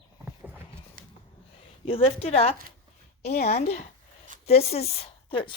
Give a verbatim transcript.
You lift it up, and this is, there's